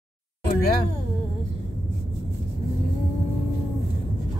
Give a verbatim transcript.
Olha.